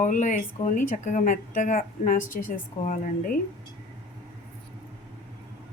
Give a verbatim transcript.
బౌల్లో వేసుకొని చక్కగా మెత్తగా మ్యాష్ చేసేసుకోవాలండి.